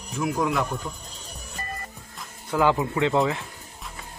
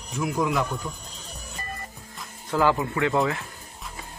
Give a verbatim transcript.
Zoom करून दाखवतो. चला आपण पुढे पाहूया.